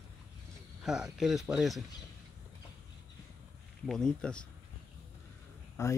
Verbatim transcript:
Ja, ¿qué les parece? Bonitas. Ahí